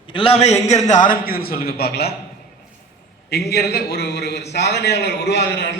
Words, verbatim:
எல்லாமே எங்க இருந்து ஆரம்பிக்குதுன்னு சொல்லுங்க பார்க்கலாம். எங்க இருந்து ஒரு ஒரு சாதனையாளர் உருவாகிறார்